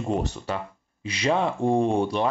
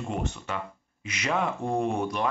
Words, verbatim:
gosto, tá? Já o